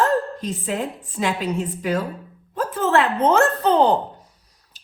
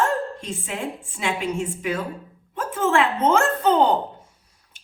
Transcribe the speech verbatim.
he said, snapping his bill. What's all that water for?